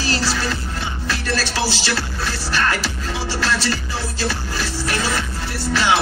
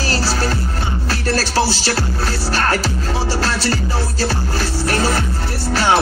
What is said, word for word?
Exposure. I keep on the grind, you know you. Ain't no this now.